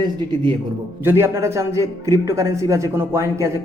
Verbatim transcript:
USDT দিয়ে করব। যদি আপনারা চান যে ক্রিপ্টোকারেন্সি বা যে কোনো কয়েনকে